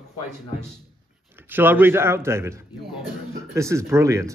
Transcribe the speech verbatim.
quite a nice... Shall I read it out, David? You yeah. This is brilliant.